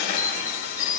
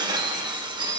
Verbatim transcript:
(no speech)